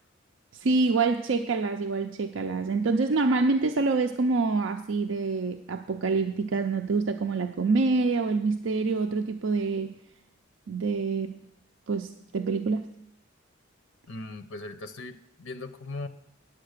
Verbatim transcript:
Sí, igual chécalas, igual chécalas. Entonces, normalmente solo ves como así de apocalípticas, ¿no te gusta como la comedia o el misterio, otro tipo de, de, pues, de películas? Mm, pues ahorita estoy viendo como